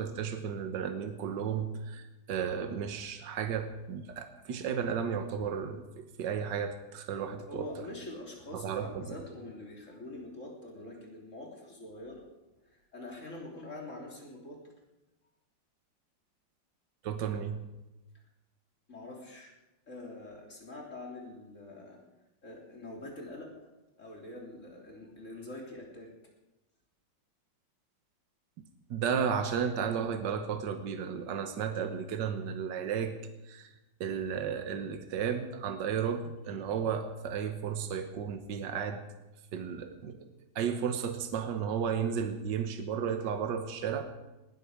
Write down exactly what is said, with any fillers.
باكتشف إن البني آدمين كلّهم آآ مش حاجة ما فيش أي بني آدم يعتبر في في أي حاجة تخلّي الواحد يتوتّر يعني، مش الأشخاص بحد هتعرفهم ذاتهم اللي بيخلّوني متوتّر، ولكن المواقف الصغيّرة. أنا أحيانًا باكون قاعد مع نفسي ومتوتّر. تتوتّر من إيه؟ ما أعرفش. آآ سمعت عن ال آآ نوبات القلق أو اللي هي ال ال الanxiety attack. ده عشان أنت قاعد لوحدك بقى لك فترة كبيرة، ال أنا سمعت قبل كده إن العلاج ال الاكتئاب عند أي راجل إن هو في أي فرصة يكون فيها قاعد في ال أي فرصة تسمح له إن هو ينزل يمشي برّه، يطلع برّه في الشارع